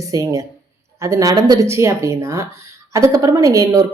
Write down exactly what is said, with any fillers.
செய்யுங்க. அது நடந்துடுச்சு அப்படின்னா அதுக்கப்புறமா நீங்கள் இன்னொரு